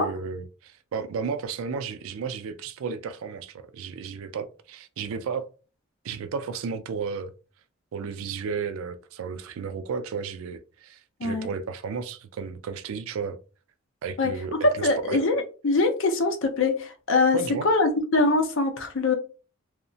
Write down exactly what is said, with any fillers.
Heu, bah bah, moi personnellement, j'y j moi j'y vais plus pour les performances, tu vois? J'y vais j'y vais pas j'y vais pas j'y vais pas forcément pour, heu, pour le visuel, heu, pour faire le streamer ou quoi, tu vois? J'y vais j'y vais pour Ouais. les performances, comme comme je t'ai dit, tu vois? Avec Ouais, le en avec le fait, heu, sport, avec j'ai j'ai une question s'il te plaît, heu, Ouais, c'est quoi dis-moi. la différence entre le